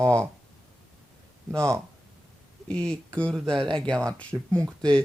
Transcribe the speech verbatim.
O. No. I kurde, Legia ma trzy punkty.